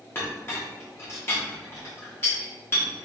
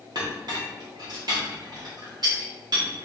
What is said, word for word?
(no speech)